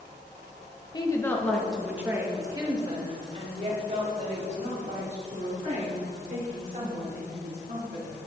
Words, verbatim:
He did not like to betray his kinsmen, and yet felt that it was not right to refrain from taking someone into his confidence.